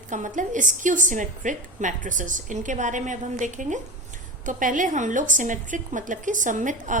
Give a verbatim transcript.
का मतलब skew symmetric matrices, इनके बारे में अब हम देखेंगे। तो पहले हम लोग सिमेट्रिक मतलब कि सममित